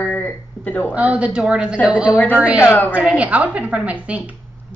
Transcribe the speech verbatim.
the door. Oh, the door doesn't so go over. The door doesn't it. go over. Dang it! I would put it in front of my sink.